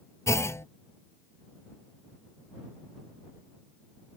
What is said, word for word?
(no speech)